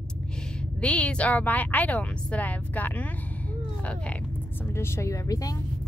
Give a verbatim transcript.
These are my items that I've gotten. Okay, so I'm going to just show you everything.